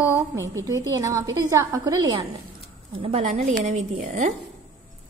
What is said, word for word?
මේ පිටුවේ තියෙනවා අපිට අකුර ලියන්න. ඔන්න බලන්න ලියන විදිය.